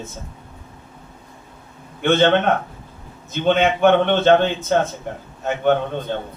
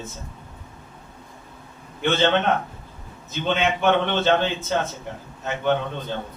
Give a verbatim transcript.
কেউ যাবে না? জীবনে একবার হলেও যাবে, ইচ্ছা আছে কার? একবার হলেও যাবো।